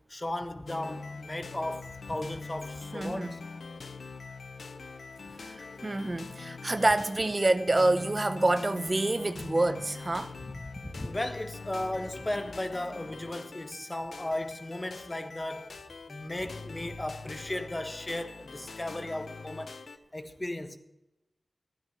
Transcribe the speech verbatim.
shone with the might of thousands of swords. That's brilliant. Uh, you have got a way with words, huh? Well, it's uh, inspired by the visuals. It's some uh, it's moments like that make me appreciate the shared discovery of human experience.